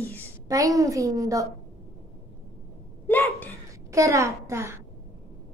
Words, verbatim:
Bem-vindo. Latin. Karata.